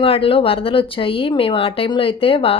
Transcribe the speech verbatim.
వాడలో వరదలు వచ్చాయి. మేము ఆ టైంలో అయితే వా